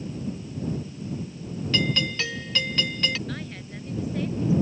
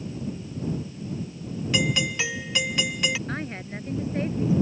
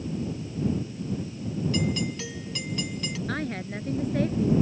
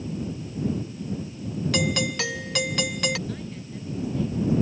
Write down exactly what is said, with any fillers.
I had nothing to say to these